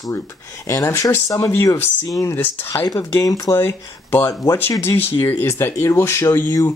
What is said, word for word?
group. And I'm sure some of you have seen this type of gameplay, but what you do here is that it will show you